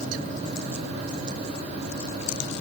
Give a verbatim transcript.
(no speech)